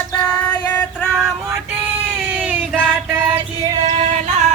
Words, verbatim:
यात्रा मोठी घाट शिळला